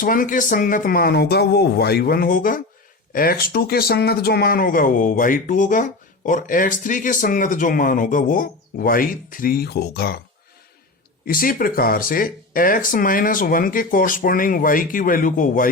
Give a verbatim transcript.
One के संगत मान होगा वो वाई वन होगा, एक्स टू के संगत जो मान होगा वो वाई टू होगा और एक्स थ्री के संगत जो मान होगा वो वाई थ्री होगा। इसी प्रकार से x माइनस वन के कॉरस्पॉन्डिंग y की वैल्यू को y